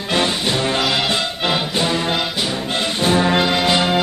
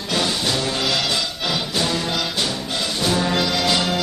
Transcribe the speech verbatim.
(no speech)